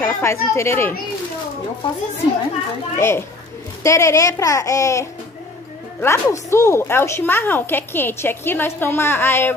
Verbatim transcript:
Ela faz um tererê. Eu faço assim, né? É. Tererê pra... É... Lá no sul é o chimarrão, que é quente. Aqui nós tomamos a erva